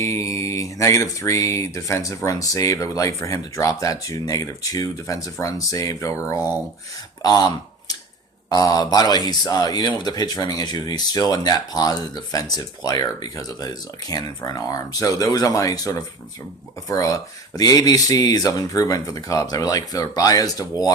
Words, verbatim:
negative three defensive runs saved. I would like for him to drop that to negative two defensive runs saved overall. Um, uh, by the way, he's uh, even with the pitch framing issue, he's still a net positive defensive player because of his cannon for an arm. So those are my sort of for, uh, for the A B Cs of improvement for the Cubs. I would like for Baez to walk.